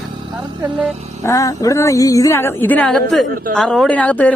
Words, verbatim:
ആ ഇവിടുന്ന് ഇതിനകത്ത് ഇതിനകത്ത് ആ റോഡിനകത്ത്